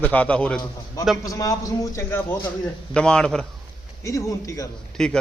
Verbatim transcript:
ਦਿਖਾਤਾ ਹੋਰ ਇਹ ਬਾਕੀ ਪਸਮਾ ਪਸਮੂ ਚੰਗਾ ਬਹੁਤ ਆ ਵੀਰੇ ਡਿਮਾਂਡ ਫਿਰ ਇਹਦੀ ਫੋਨ ਤੀ ਕਰ ਲਾ ਠੀਕ ਹੈ।